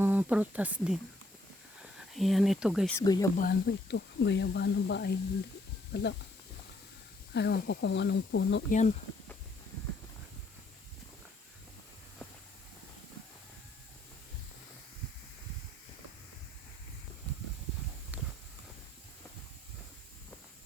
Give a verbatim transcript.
uh, prutas din. Ayan, ito guys, guyabano ito. Guyabano ba ay hindi? Wala. Ayaw ko kung anong puno yan.